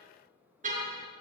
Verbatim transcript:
(no speech)